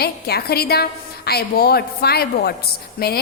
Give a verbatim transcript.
क्या खरीदा? I bought five bots, मैंने